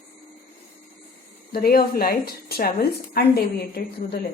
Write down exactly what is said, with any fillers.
The ray of light travels undeviated through the lens.